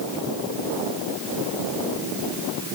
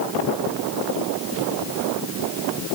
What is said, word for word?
(no speech)